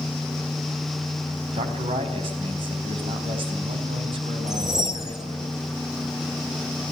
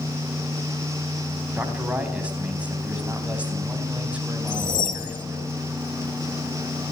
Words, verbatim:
Doctor Wright estimates that there is not less than one million square miles of